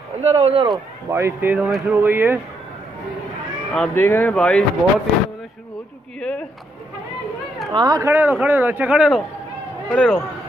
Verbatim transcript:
अंदर आओ अंदर आओ। बारिश तेज होने शुरू हो गई है, आप देख रहे हैं बारिश बहुत तेज होने शुरू हो चुकी है। हाँ खड़े रहो खड़े रहो, अच्छा खड़े रहो खड़े रहो।